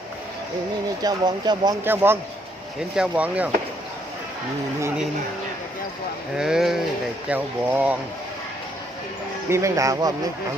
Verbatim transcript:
นี่นี่นี่เจ้าบองเจ้าบองเจ้าบองเห็นเจ้าบองเนี่ยนี่นี่นี่นี่เออได้เจ้าบองมีแมงดาพร้อมนี่